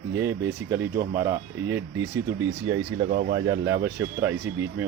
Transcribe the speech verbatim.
ये बेसिकली जो हमारा ये डीसी टू डीसी आईसी लगा हुआ है या लेवल शिफ्टर आईसी बीच में